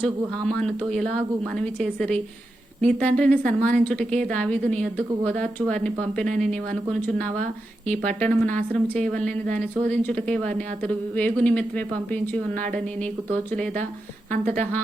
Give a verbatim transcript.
రాజుగు హామానుతో ఇలాగూ మనవి చేసిరి, నీ తండ్రిని సన్మానించుటకే దావీదు నీ యొద్దకు ఓదార్చు వారిని పంపినని నీవు అనుకొనుచున్నావా? ఈ పట్టణము నాశనం చేయవలనని దాన్ని శోధించుటకే వారిని అతడు వేగు నిమిత్తమే పంపించి ఉన్నాడని నీకు తోచులేదా? అంతటా